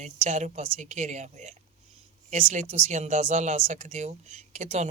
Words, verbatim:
ਚਾਰੋਂ ਪਾਸੇ ਘੇਰਿਆ ਹੋਇਆ, ਇਸ ਲਈ ਤੁਸੀਂ ਅੰਦਾਜ਼ਾ ਲਾ ਸਕਦੇ ਹੋ ਕਿ ਤੁਹਾਨੂੰ